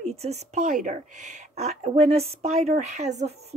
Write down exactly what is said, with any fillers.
It's a spider. Uh, when a spider has a